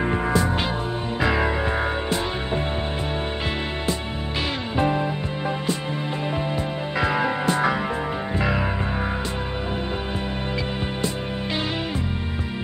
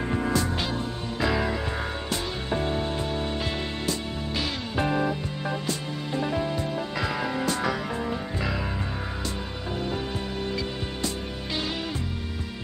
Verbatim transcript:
(no speech)